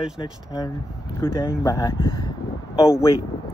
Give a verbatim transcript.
Next time. Good day. Bye. Oh wait.